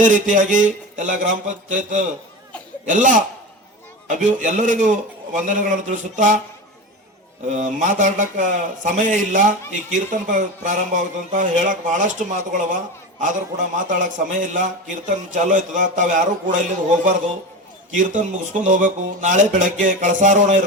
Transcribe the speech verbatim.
ಅದೇ ರೀತಿಯಾಗಿ ಎಲ್ಲ ಗ್ರಾಮ ಪಂಚಾಯತ್ ಎಲ್ಲ ಅಭಿ ಎಲ್ಲರಿಗೂ ವಂದನೆಗಳನ್ನು ತಿಳಿಸುತ್ತಾ ಮಾತಾಡಕ ಸಮಯ ಇಲ್ಲ. ಈ ಕೀರ್ತನ್ ಪ್ರಾರಂಭ ಆಗುತ್ತಂತ ಹೇಳಕ್ ಬಹಳಷ್ಟು ಮಾತುಗಳವ, ಆದ್ರೂ ಕೂಡ ಮಾತಾಡಕ್ ಸಮಯ ಇಲ್ಲ. ಕೀರ್ತನ್ ಚಾಲು ಆಯ್ತದ, ತಾವ್ ಯಾರು ಕೂಡ ಇಲ್ಲಿ ಹೋಗ್ಬಾರ್ದು, ಕೀರ್ತನ್ ಮುಗಿಸ್ಕೊಂಡು ಹೋಗ್ಬೇಕು. ನಾಳೆ ಬೆಳಗ್ಗೆ ಕಳಸಾರೋಹಣ